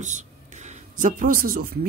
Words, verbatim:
The process of